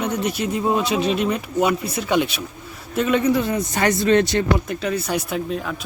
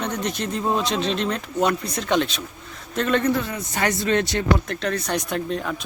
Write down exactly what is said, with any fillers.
আপনাদের দেখিয়ে দিব হচ্ছে রেডিমেড ওয়ান পিসের কালেকশন। তো এগুলো কিন্তু সাইজ রয়েছে, প্রত্যেকটারই সাইজ থাকবে।